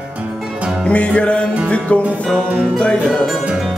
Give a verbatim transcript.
imigrante com fronteira,